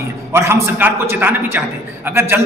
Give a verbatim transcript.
और हम सरकार को चेताना भी चाहते हैं, अगर जल्द